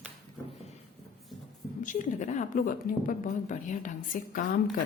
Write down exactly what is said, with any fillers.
मुझे लग रहा है आप लोग अपने ऊपर बहुत बढ़िया ढंग से काम कर